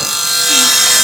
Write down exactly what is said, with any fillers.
(no speech)